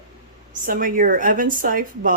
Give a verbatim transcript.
some of your oven safe